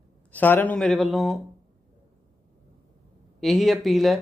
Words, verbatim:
ਸਾਰਿਆਂ ਨੂੰ ਮੇਰੇ ਵੱਲੋਂ ਇਹੀ ਅਪੀਲ ਹੈ